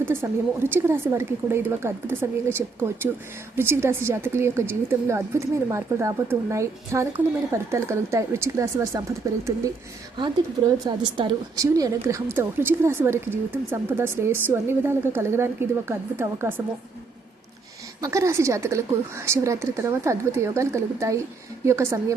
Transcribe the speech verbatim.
అద్భుత సమయము. వృశ్చిక రాశి వారికి కూడా ఇది ఒక అద్భుత సమయంగా చెప్పుకోవచ్చు. వృశ్చిక రాశి జాతకుల యొక్క జీవితంలో అద్భుతమైన మార్పులు రాబోతూ ఉన్నాయి. సానుకూలమైన ఫలితాలు కలుగుతాయి. వృశ్చిక రాశి వారి సంపద పెరుగుతుంది. ఆర్థిక పురోగతి సాధిస్తారు. శివుని అనుగ్రహంతో వృశ్చిక రాశి వారికి జీవితం, సంపద, శ్రేయస్సు అన్ని విధాలుగా కలగడానికి ఇది ఒక అద్భుత అవకాశము. మకర రాశి జాతకులకు శివరాత్రి తర్వాత అద్భుత యోగాలు కలుగుతాయి. ఈ యొక్క సమయం